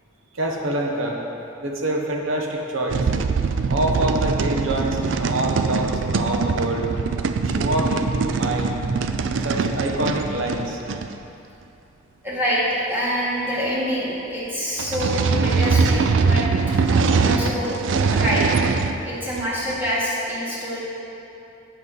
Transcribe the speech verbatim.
Casablanca. That's a fantastic choice. Of all the great joints in all towns around the world, she walked into mind such iconic lines. Right, and the ending, it's so bittersweet but also right. It's a masterclass in story.